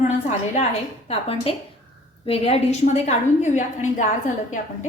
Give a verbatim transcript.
पूर्ण झालेलं आहे. तर आपण ते वेगळ्या डिशमध्ये काढून घेऊया आणि गार झालं की आपण ते